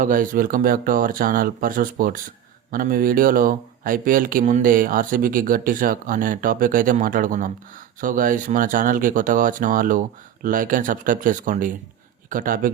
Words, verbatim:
Hello guys, welcome back to our channel purse sports. మనం ఈ వీడియోలో ఐపీఎల్కి ముందే ఆర్సీబీకి గట్టి షాక్ అనే టాపిక్ అయితే మాట్లాడుకుందాం. సో గైస్, మన ఛానల్కి కొత్తగా వచ్చిన వాళ్ళు లైక్ అండ్ సబ్స్క్రైబ్ చేసుకోండి. ఇక టాపిక్